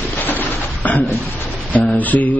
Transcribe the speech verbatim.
呃，所以